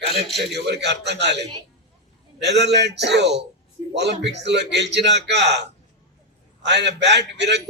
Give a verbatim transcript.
Connection ఎవరికి అర్థం కాలేదు. నెదర్లాండ్స్ లో ఒలింపిక్స్ లో గెలిచినాక ఆయన బ్యాట్ విరగ్